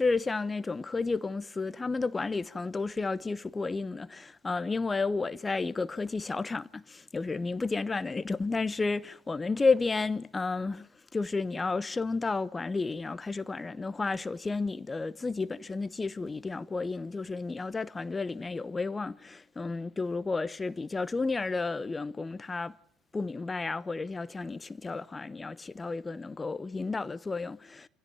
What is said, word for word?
是像那种科技公司，他们的管理层都是要技术过硬的。呃，因为我在一个科技小厂嘛，就是名不见传的那种。但是我们这边，嗯、呃，就是你要升到管理，你要开始管人的话，首先你的自己本身的技术一定要过硬，就是你要在团队里面有威望。嗯，就如果是比较 junior 的员工，他不明白呀，或者要向你请教的话，你要起到一个能够引导的作用。